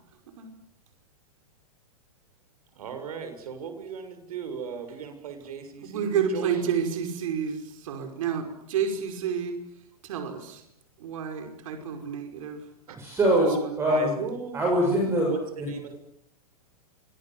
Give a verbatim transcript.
All right, so what we're going to do, uh, we're going to play J C C. We're going to play J C C's song. Now, J C C, tell us why typo negative. So, uh, I was in the... What's the name of